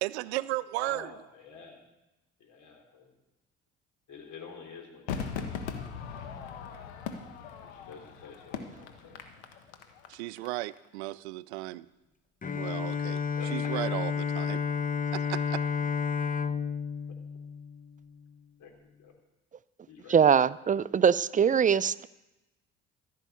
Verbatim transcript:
It's a different word. Yeah, yeah. It, it only is when she doesn't say so. She's right most of the time. Well, okay. She's right all the time. Yeah, the scariest